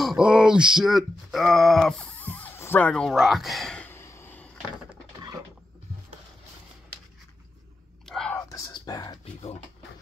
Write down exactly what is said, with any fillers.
Oh shit! Uh, Fraggle Rock. Oh, this is bad, people.